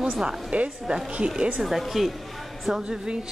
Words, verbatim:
Vamos lá, esse daqui, esses daqui são de vinte